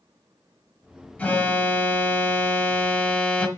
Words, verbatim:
(no speech)